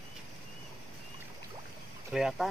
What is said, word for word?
kelihatan